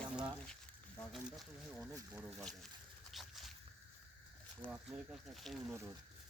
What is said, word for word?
আমরা বাগানটা তো ভাই অনেক বড় বাগান। তো আপনার কাছে একটাই অনুরোধ,